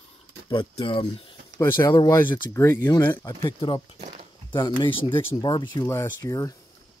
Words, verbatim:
But um, but I say otherwise, it's a great unit. I picked it up down at Mason Dixon Barbecue last year.